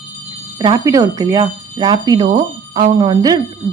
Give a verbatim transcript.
ரேப்பிடோ இருக்கு இல்லையா, ரேப்பிடோ அவங்க வந்து